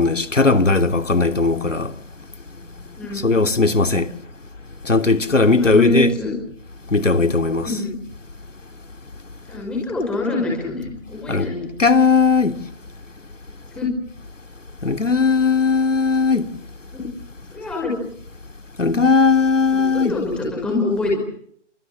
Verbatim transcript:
ないしキャラも誰だか分かんないと思うから、うん、それはお勧めしません。ちゃんと一から見た上で見た方がいいと思います、うん、見たことあるんだけどね。あるんかーい、うん、あるんかーい、あるんかーい、どう見たのかも覚えてる。